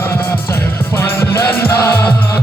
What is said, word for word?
చెప్పండన్నా